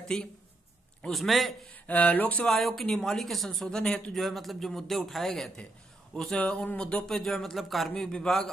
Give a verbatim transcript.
थी, उसमें लोकसेवा आयोग की नियमावली के संशोधन हेतु जो है मतलब जो मुद्दे उठाए गए थे उस उन मुद्दों पे जो है मतलब कार्मिक विभाग